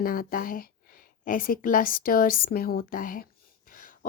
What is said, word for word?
बनाता है, ऐसे क्लस्टर्स में होता है।